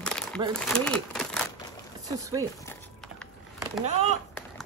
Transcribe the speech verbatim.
But it's sweet. It's too sweet. No.